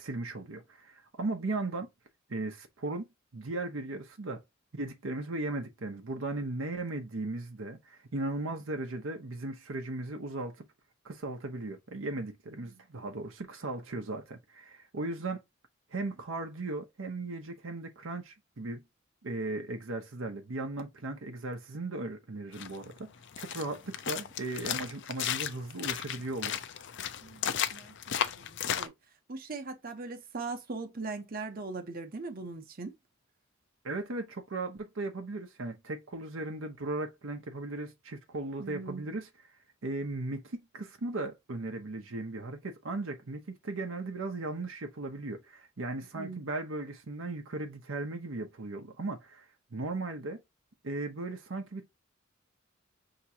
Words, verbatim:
silmiş oluyor. Ama bir yandan e, sporun diğer bir yarısı da yediklerimiz ve yemediklerimiz. Burada hani ne yemediğimiz de inanılmaz derecede bizim sürecimizi uzaltıp kısaltabiliyor. E, yemediklerimiz daha doğrusu kısaltıyor zaten. O yüzden hem kardiyo hem yiyecek hem de crunch gibi e, egzersizlerle bir yandan plank egzersizini de ö- öneririm bu arada. Çok rahatlıkla e, amacım, amacımıza hızlı ulaşabiliyor oluruz. Bu şey hatta böyle sağ sol plankler de olabilir değil mi bunun için? Evet evet çok rahatlıkla yapabiliriz. Yani tek kol üzerinde durarak plank yapabiliriz. Çift kollu da Hmm. yapabiliriz. E, mekik kısmı da önerebileceğim bir hareket. Ancak mekikte genelde biraz yanlış yapılabiliyor. Yani Hmm. sanki bel bölgesinden yukarı dikelme gibi yapılıyor. Ama normalde e, böyle sanki bir